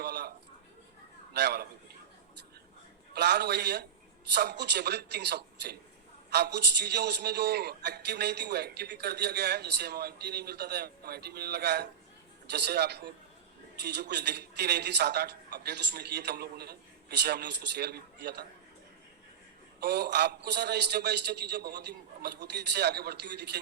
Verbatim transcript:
वाला नया वाला प्लान वही है, सब कुछ एवरीथिंग सब सेम। हाँ, कुछ चीजें उसमें जो एक्टिव नहीं थी वो एक्टिव भी कर दिया गया है। जैसे एम आई टी नहीं मिलता था, एम आई टी मिलने लगा है। जैसे आपको चीजें कुछ दिखती नहीं थी, सात आठ अपडेट उसमें किए थे हम लोगों ने, पीछे हमने उसको शेयर भी किया था। तो आपको सर स्टेप बाय स्टेप चीजें बहुत ही मजबूती से आगे बढ़ती हुई दिखेंगी।